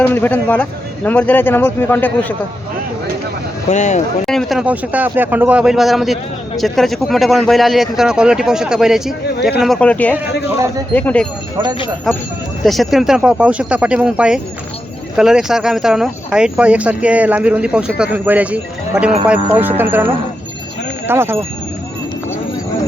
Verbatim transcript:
भेटेल तुम्हाला. नंबर दिला त्या नंबर तुम्ही कॉन्टॅक्ट करू शकता. कोणी कोणी मित्रांनो पाहू शकता आपल्या खंडोबा बैल बाजारामध्ये शेतकऱ्याचे खूप मोठ्या प्रमाणात बैल आले आहेत मित्रांनो. क्वालिटी पाहू शकता बैलाची एक नंबर क्वालिटी आहे. एक मिनिट एक त्या शेतकरी मित्रांनो पाहू शकता पाठीमागून पाय कलर एक सारखा मित्रांनो. हाईट पाय एकसारखी आहे. लांबी रुंदी पाहू शकता तुम्ही बैलाची. पाठीमागून पाय पाहू शकता मित्रांनो. थांबा थांबा